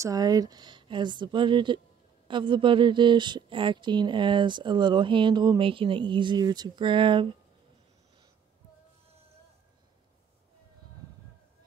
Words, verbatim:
side as the butter di- of the butter dish, acting as a little handle, making it easier to grab.